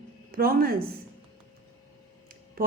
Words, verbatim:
promise,